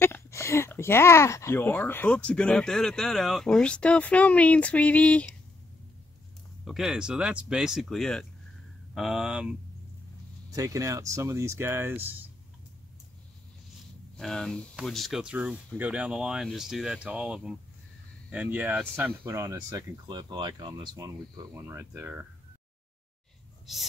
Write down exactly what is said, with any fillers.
Yeah. You are? Oops, you're going to have to edit that out. We're still filming, sweetie. Okay, so that's basically it. Um, taking out some of these guys. And we'll just go through and go down the line and just do that to all of them. And yeah, it's time to put on a second clip like on this one. We put one right there.